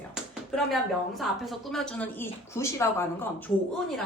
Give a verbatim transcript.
그러면 명사 앞에서 꾸며주는 이 굿이라고 하는 건 조은이라는